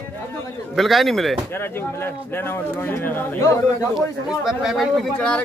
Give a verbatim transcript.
Bill का नहीं मिले।